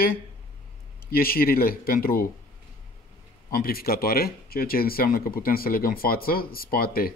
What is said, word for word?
ieșirile pentru amplificatoare, ceea ce înseamnă că putem să legăm față, spate